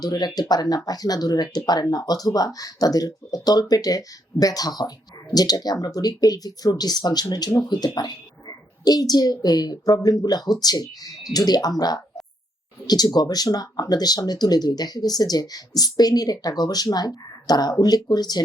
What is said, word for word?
ধরে রাখতে পারেন না, পায়খানা ধরে রাখতে পারেন না, অথবা তাদের তলপেটে ব্যথা হয়, যেটাকে আমরা বলি পেলভিক ফ্লোর ডিসফাংশনের জন্য হতে পারে। এই যে প্রবলেমগুলো হচ্ছে, যদি আমরা কিছু গবেষণা আপনাদের সামনে তুলে দিই, দেখা গেছে যে স্পেনের একটা গবেষণায় তারা উল্লেখ করেছেন